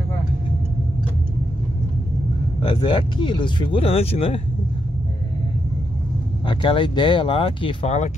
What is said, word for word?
Mas é aquilo, os figurantes, né? É. Aquela ideia lá que fala que